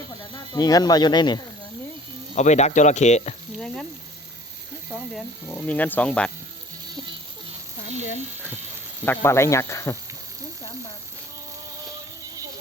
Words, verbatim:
มีเงินมาอยู่ในนี่เอาไปดักจระเข้มีเงินสองเหรียญโอ้มีเงินสองบาทสามเหรียญดักปลาไหลยักษ์